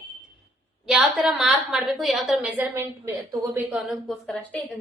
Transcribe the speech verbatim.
ಯಾವ ತರ ಮಾರ್ಕ್ ಮಾಡ್ಬೇಕು, ಯಾವ ತರ ಮೆಜರ್ಮೆಂಟ್ ತಗೋಬೇಕು ಅನ್ನೋದಕ್ಕೋಸ್ಕರ ಅಷ್ಟೇ ಇದನ್ನ